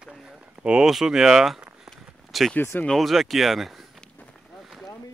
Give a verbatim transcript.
Olsun ya. Çekilsin, ne olacak ki yani?